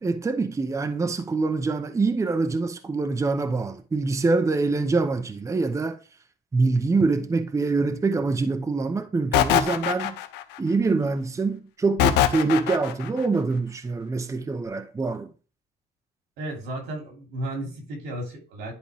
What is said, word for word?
E tabii ki yani nasıl kullanacağına, iyi bir aracı nasıl kullanacağına bağlı. Bilgisayarı da eğlence amacıyla ya da bilgiyi üretmek veya yönetmek amacıyla kullanmak mümkün. O yüzden ben iyi bir mühendisin çok büyük tehlike altında olmadığını düşünüyorum mesleki olarak bu arada. Evet, zaten mühendislikteki